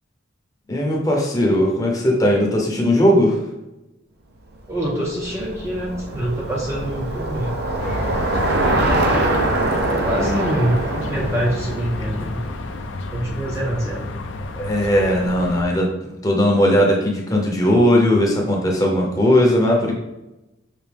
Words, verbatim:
E aí, meu parceiro, como é que você tá? Ainda tá assistindo o jogo? Ô, eu tô assistindo aqui, né? Eu tô passando no YouTube. Tá quase no, de metade do segundo tempo. Continua zero a zero. É, não, não, ainda tô dando uma olhada aqui de canto de olho, ver se acontece alguma coisa, mas por,